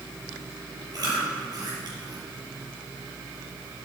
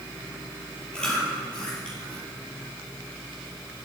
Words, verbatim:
(no speech)